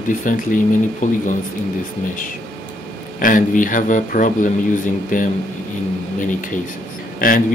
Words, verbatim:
differently many polygons in this mesh, and we have a problem using them in many cases. And we